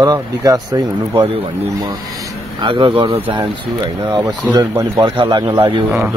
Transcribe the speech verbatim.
र विकास चाहिँ हुनु पर्यो भन्ने म आग्रह गर्न चाहन्छु हैन। अब सिजन पनि बर्खा लाग्न लाग्यो।